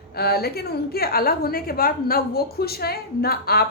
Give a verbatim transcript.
आ, लेकिन उनके अलग होने के बाद ना वो खुश हैं ना आप